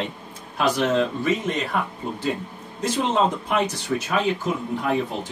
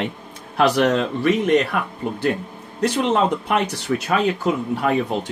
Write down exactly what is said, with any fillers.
has a relay hat plugged in. This will allow the Pi to switch higher current and higher voltage